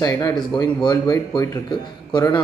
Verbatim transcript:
China, it is going worldwide போயிட்டு இருக்கு. Corona